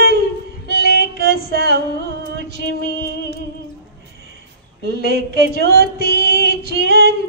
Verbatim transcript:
लेके साऊच मी लेके ज्योतीची